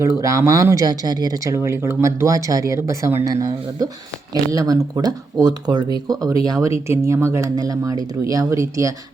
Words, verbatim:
ರಾಮಾನುಜಾಚಾರ್ಯರ ಚಳುವಳಿಗಳು, ಮಧ್ವಾಚಾರ್ಯರು, ಬಸವಣ್ಣನವರದ್ದು ಎಲ್ಲವನ್ನು ಕೂಡ ಓದ್ಕೊಳ್ಬೇಕು. ಅವರು ಯಾವ ರೀತಿಯ ನಿಯಮಗಳನ್ನೆಲ್ಲ ಮಾಡಿದರು, ಯಾವ ರೀತಿಯ